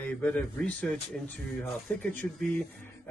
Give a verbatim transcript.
a bit of research into how thick it should be.